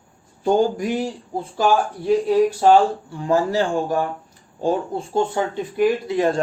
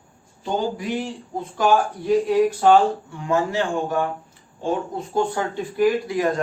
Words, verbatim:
तो भी उसका ये एक साल मान्य होगा और उसको सर्टिफिकेट दिया जाएगा।